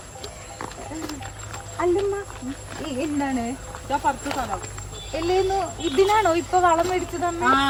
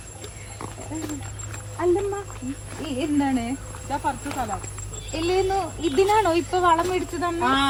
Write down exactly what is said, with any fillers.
അല്ലമ്മ എന്താണ് പുറത്ത് സ്ഥലം എല്ലായിരുന്നു ഇതിനാണോ ഇപ്പൊ വളം മേടിച്ചു തന്നെ?